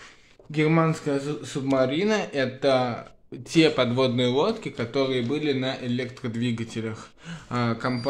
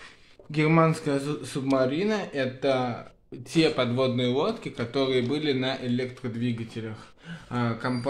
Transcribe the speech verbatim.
Германская субмарина – это те подводные лодки, которые были на электродвигателях. Компания